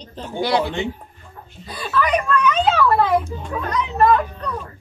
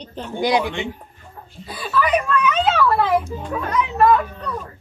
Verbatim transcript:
Hindi na dito. Ay, may ayaw! Wala! Kung ano ko!